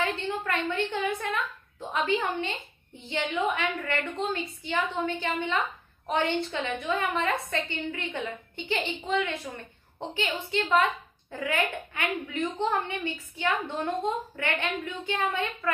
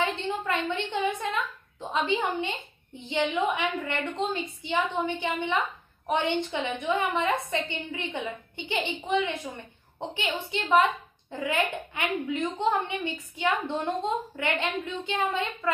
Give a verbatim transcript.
हमारे तीनों primary colours है ना, तो अभी हमने येलो एंड रेड को मिक्स किया तो हमें क्या मिला, ऑरेंज कलर जो है हमारा सेकेंडरी कलर, ठीक है, इक्वल रेशो में। ओके, उसके बाद रेड एंड ब्लू को हमने मिक्स किया, दोनों को रेड एंड ब्लू के हमारे